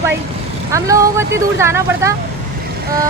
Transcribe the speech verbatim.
भाई हम लोगों को इतनी दूर जाना पड़ता।